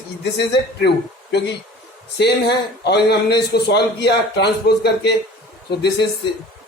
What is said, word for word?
this is a true, क्योंकि same है और हमने इसको सॉल्व किया ट्रांसपोज करके, सो दिस इज